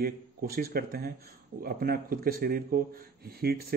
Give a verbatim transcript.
ये कोशिश करते हैं अपना खुद के शरीर को हीट से